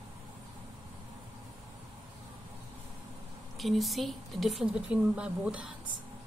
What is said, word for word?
Can you see the difference between my both hands?